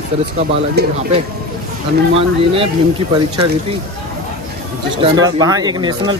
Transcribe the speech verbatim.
सरिस्का बालाजी, जहाँ पे हनुमान जी ने भीम की परीक्षा दी थी, जिस टाइम वहाँ एक नेशनल